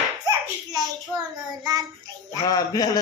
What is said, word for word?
Subscribe for more.